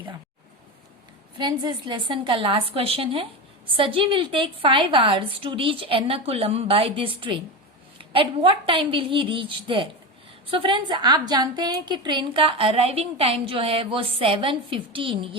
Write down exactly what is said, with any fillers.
Friends, इस lesson का last question है, Saji will take five hours to reach Ernakulam by this train. At what time will he reach there? So friends, आप जानते हैं कि train का arriving time जो है वो सेवन फिफ्टीन